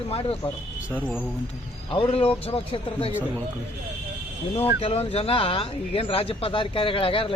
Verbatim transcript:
ಮಾಡಬೇಕು ಅವರು ಸರ್ ಒಳಗೆ ಹೋಗಂತ ಅವರು ಲೋಕಸಭಾ ಕ್ಷೇತ್ರದಾಗ ಇನ್ನೂ ಕೆಲವೊಂದು ಜನ ಈಗೇನು ರಾಜ್ಯ ಪದಾಧಿಕಾರಿಗಳಾಗ್ಯಾರ